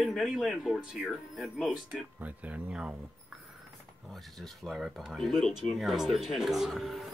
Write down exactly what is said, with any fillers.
Many landlords here, and most did right there. No. Oh, I should just fly right behind. Little to impress no. their tenants. God.